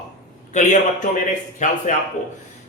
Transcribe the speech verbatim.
clear बच्चों, मेरे ख्याल से आपको